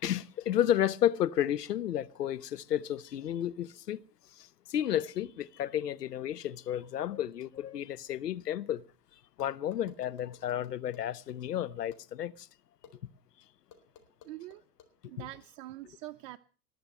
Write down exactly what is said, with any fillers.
It was a respect for tradition that coexisted so seamlessly, seamlessly with cutting-edge innovations. For example, you could be in a serene temple one moment and then surrounded by dazzling neon lights the next. Mm-hmm. That sounds so cap-